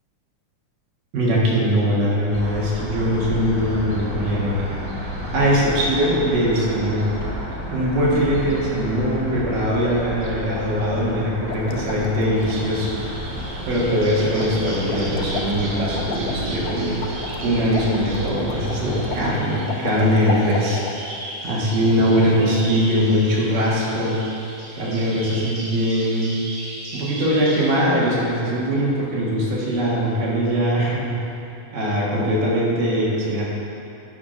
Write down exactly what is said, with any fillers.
Mira que no, la verdad es que yo no soy muy proclive a comer, a excepción de desayuno. Un buen filete de desayuno preparado y a- adobado de manera correcta sabe delicioso. Pero te voy a ser honesto, algo que yo soy muy básico en eso. Yo tengo una de mis comidas favoritas es la carne, carne de res. Así una buena costilla, un buen churrasco, carne de res así bien, un poquito ya quemada, de los que nos hacen tuning porque nos gusta así la, la carne ya ah, completamente cocinada.